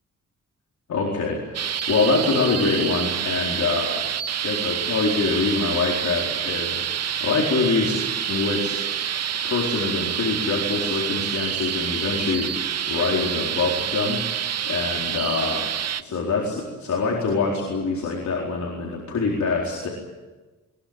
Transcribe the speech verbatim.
Okay. Well, that's another great one, and, uh, guess I probably get a reason I like that is I like movies in which person is in pretty dreadful circumstances and eventually rises above them. And uh, so that's so I like to watch movies like that when I'm in a pretty bad state.